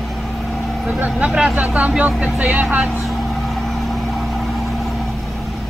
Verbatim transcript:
Dobra, naprawdę, tam wioskę chcę jechać.